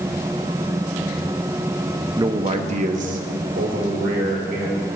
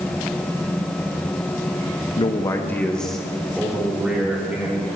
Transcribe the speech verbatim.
No ideas, although rare and